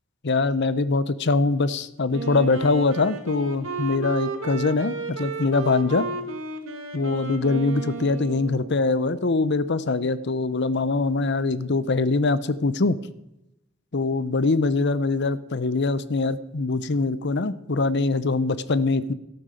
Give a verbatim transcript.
यार मैं भी बहुत अच्छा हूँ। बस अभी थोड़ा बैठा हुआ था तो मेरा एक कज़न है, मतलब मेरा भांजा। वो अभी गर्मियों की छुट्टी है तो यहीं घर पे आया हुआ है, तो वो मेरे पास आ गया तो बोला मामा मामा यार एक दो पहेली मैं आपसे पूछूं। तो बड़ी मज़ेदार मज़ेदार पहेलियाँ उसने यार पूछी मेरे को ना, पुराने जो हम बचपन में